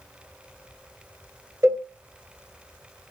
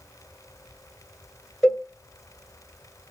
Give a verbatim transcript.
(no speech)